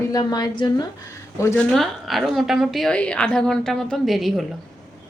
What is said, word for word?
দিলাম মায়ের জন্য, ওই জন্য আরও মোটামুটি ওই আধা ঘন্টা মতন দেরি হলো।